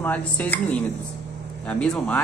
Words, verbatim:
de seis milímetros. É a mesma marca.